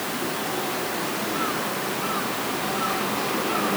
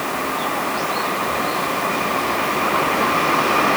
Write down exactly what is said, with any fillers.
(no speech)